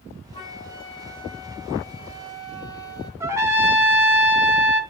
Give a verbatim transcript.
(no speech)